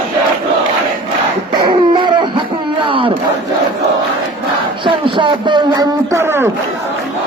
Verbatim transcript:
হাতিয়ার সংসদে করো